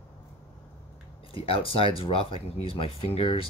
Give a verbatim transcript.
If the outside's rough, I can use my fingers